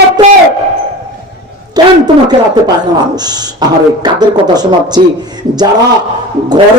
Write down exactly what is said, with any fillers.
কেন তোমাকে রাতে পায় না মানুষ? আরে কাদের কথা শোনাচ্ছি? যারা ঘরে